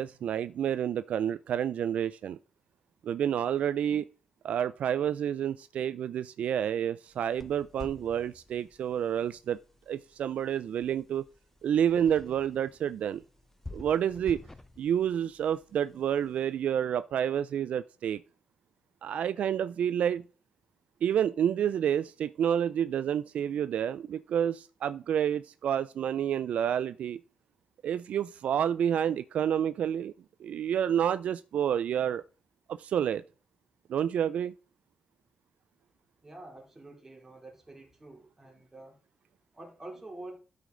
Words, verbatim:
nightmare in the con- current generation. We've been already our privacy is in stake with this A I. If cyberpunk world takes over, or else that if somebody is willing to live in that world, that's it. Then, what is the use of that world where your uh, privacy is at stake? I kind of feel like even in these days, technology doesn't save you there because upgrades cost money and loyalty. If you fall behind economically, you're not just poor, you're obsolete. Don't you agree? Yeah, absolutely. You know, that's very true. And uh, al- also, what